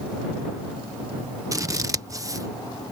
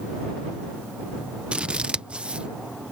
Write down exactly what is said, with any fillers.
(no speech)